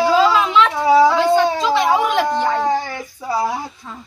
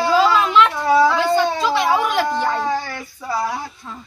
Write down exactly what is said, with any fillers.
रोवा मत, अबे सच्चो का और लतिया आई। साथ हाँ